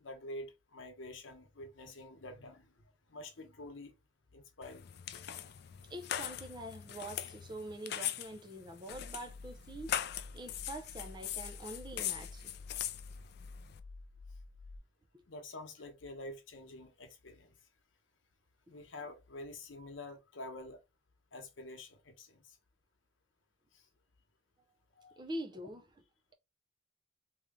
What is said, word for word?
the great migration, witnessing that uh, must be truly inspiring. It's something I have watched so many documentaries about, but to see it firsthand, I can only imagine. That sounds like a life changing experience. We have very similar travel aspiration, it seems. We do.